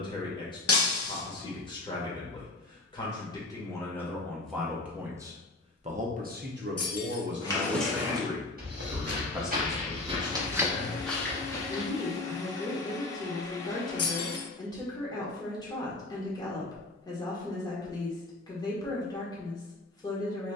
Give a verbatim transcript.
military experts prophesied extravagantly, contradicting one another on vital points. The whole procedure of war was not a century. Precedence Indeed, I had great liberty with regard to her, and took her out for a trot and a gallop, as often as I pleased. A vapor of darkness floated around